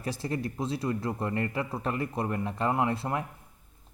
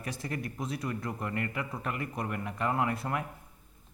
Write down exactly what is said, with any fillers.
কাছ থেকে deposit withdraw করেন, এটা টোটালি করবেন না। কারণ অনেক সময়